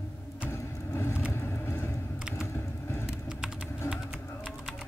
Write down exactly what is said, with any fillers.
(no speech)